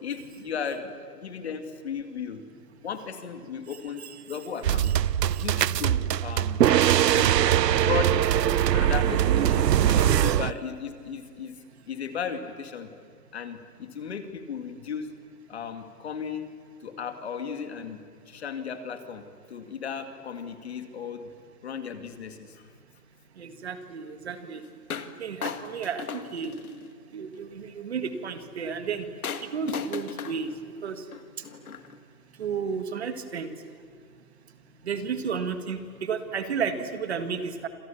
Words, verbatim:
If you are giving them free will, one person will open double account, give it to um fraud another person. But it is is is is a bad reputation, and it will make people reduce um coming to app or using an social media platform to either communicate or run their businesses. Exactly, exactly. Thing, for me, I think he, you, you, you made a point there, and then it goes both ways because to some extent, there's little or nothing because I feel like these people that made this happen